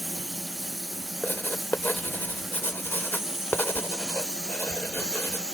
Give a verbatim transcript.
(no speech)